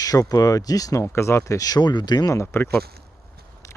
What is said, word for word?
щоб дійсно казати, що людина, наприклад,